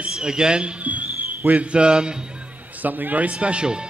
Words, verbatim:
again with um, something very special.